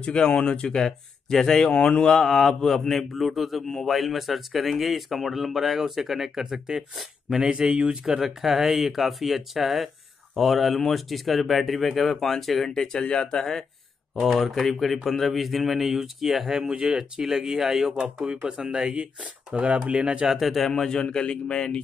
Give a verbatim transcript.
चुका है, ऑन हो चुका है। जैसा ये ऑन हुआ आप अपने ब्लूटूथ मोबाइल में सर्च करेंगे, इसका मॉडल नंबर आएगा, उससे कनेक्ट कर सकते हैं। मैंने इसे यूज कर रखा है, ये काफ़ी अच्छा है और ऑलमोस्ट इसका जो बैटरी बैकअप है पाँच छः घंटे चल जाता है और करीब करीब पंद्रह बीस दिन मैंने यूज किया है, मुझे अच्छी लगी है। आई होप आपको भी पसंद आएगी। तो अगर आप लेना चाहते हैं तो अमेजोन का लिंक मैं